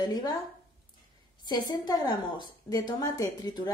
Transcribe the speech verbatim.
de oliva, sesenta gramos de tomate triturado,